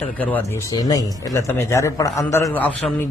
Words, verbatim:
કરવા દેશે નહીં. એટલે તમે જ્યારે પણ અંદર આશ્રમની